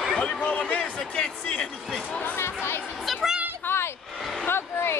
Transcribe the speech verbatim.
Only problem is I can't see anything. Surprise! Hi. How great.